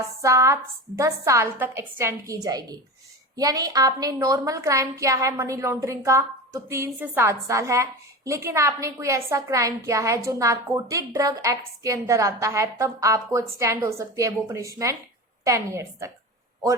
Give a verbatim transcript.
सात दस साल तक एक्सटेंड की जाएगी। यानी आपने नॉर्मल क्राइम किया है मनी लॉन्ड्रिंग का तो तीन से सात साल है, लेकिन आपने कोई ऐसा क्राइम किया है जो नारकोटिक ड्रग एक्ट्स के अंदर आता है, तब आपको एक्सटेंड हो सकती है वो पनिशमेंट टेन इयर्स तक। और